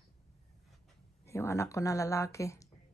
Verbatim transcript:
Yung anak ko na lalaki.